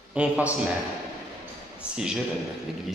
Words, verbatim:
On passe main. Si je vais vers l'église,